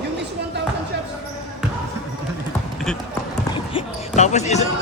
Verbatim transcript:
Yung miss one thousand shots. Tapos isa,